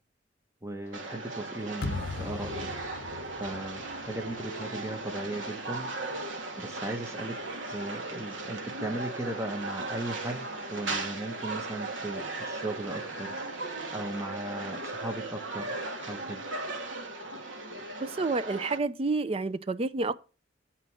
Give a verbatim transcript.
وتحبّي توافقيهم في آرائهم، فالحاجة اللي أنتِ بتمُرّي بيها طبيعية جدًا، بس عايز أسألِك ال أنتِ بتعملي كده بقى مع أي حد والّا ممكن مثلًا في في الشغل أكتر أو مع صحابِك أكتر أو كده؟ بُص، هو الحاجة دي يعني بتواجهني أك